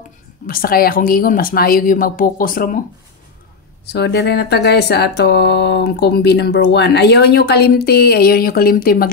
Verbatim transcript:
Basta kaya akong gingon, mas mayog yung mag-focus ro mo. So, dire na ta guys sa atong combi number one. Ayaw nyo kalimti, ayaw nyo kalimti mag